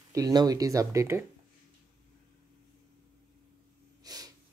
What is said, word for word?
till now it is updated.